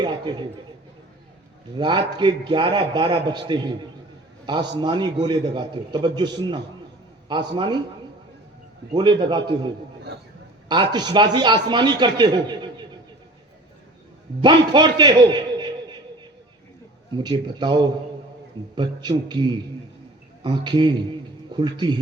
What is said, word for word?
आते हैं, रात के ग्यारह बारह बजते हैं, आसमानी गोले दगाते हो। तवज्जो सुनना, आसमानी गोले दगाते हो, आतिशबाजी आसमानी करते हो, बम फोड़ते हो। मुझे बताओ, बच्चों की आंखें खुलती हैं?